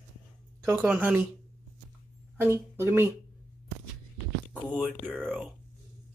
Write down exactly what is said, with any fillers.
Coco and Honey. Honey, look at me. Good girl.